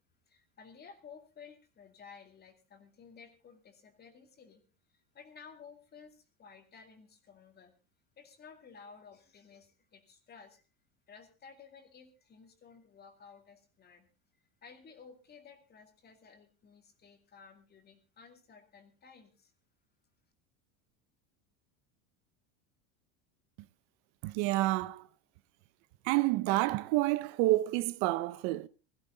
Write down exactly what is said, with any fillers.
Earlier, hope felt fragile, like something that could disappear easily. But now, hope feels quieter and stronger. It's not loud optimism, it's trust. Trust that even if things don't work out as planned, I'll be okay. That trust has helped me stay calm during uncertain times. Yeah, and that quiet hope is powerful.